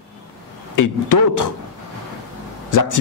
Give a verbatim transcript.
et d'autres activités